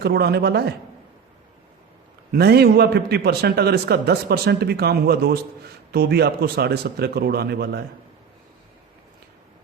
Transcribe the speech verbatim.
करोड़ आने वाला है? नहीं हुआ फिफ्टी परसेंट, अगर इसका दस परसेंट भी काम हुआ दोस्त तो भी आपको साढ़े सत्रह करोड़ आने वाला है।